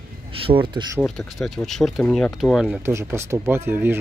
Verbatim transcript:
Шорты, шорты. Кстати, вот шорты мне актуальны. Тоже по сто бат я вижу.